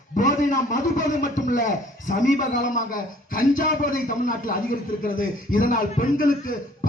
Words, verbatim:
போதை நாம் மது போதை மட்டுமல்ல, சமீப காலமாக கஞ்சா போதை தமிழ்நாட்டில் அதிகரித்திருக்கிறது. இதனால் பெண்களுக்கு